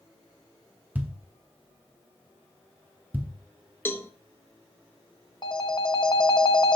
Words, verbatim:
(no speech)